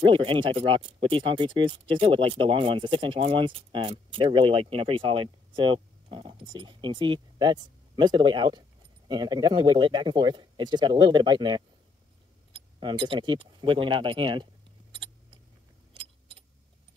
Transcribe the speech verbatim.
really for any type of rock with these concrete screws, just go with like the long ones, the six inch long ones. Um, they're really like, you know, pretty solid. So uh, let's see, you can see that's most of the way out, and I can definitely wiggle it back and forth. It's just got a little bit of bite in there. I'm just going to keep wiggling it out by hand.